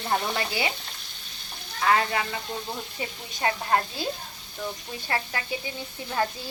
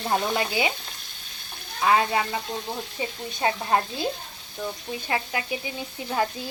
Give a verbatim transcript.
ভালো লাগে। আর রান্না করব হচ্ছে পুঁই শাক ভাজি। তো পুঁই শাকটা কেটে নিচ্ছি ভাজি